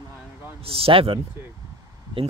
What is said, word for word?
Seven? In